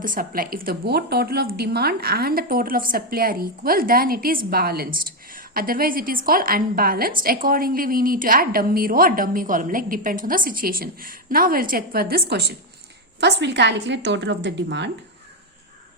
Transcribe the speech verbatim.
the supply. If the both total of demand and the total of supply are equal, then it is balanced. Otherwise, it is called unbalanced. Accordingly, we need to add dummy row or dummy column, like depends on the situation. Now, we'll check for this question. First, we'll calculate total of the demand.